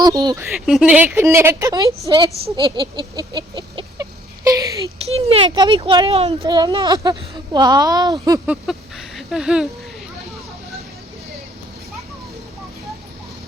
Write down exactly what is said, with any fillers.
নেক নেকামি শেষ নেই, কি নেকামি করে অন্তরা না। ওয়াও